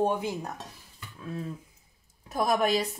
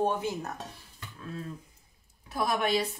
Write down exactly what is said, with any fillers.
wołowina. To chyba jest